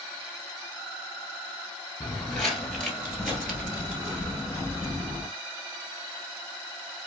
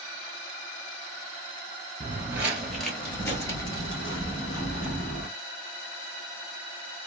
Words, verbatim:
(no speech)